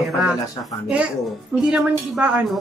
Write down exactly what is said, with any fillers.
Padala sa family eh, ko. Hindi naman, di ba, ano,